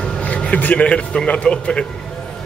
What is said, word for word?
Tiene Herzog a tope.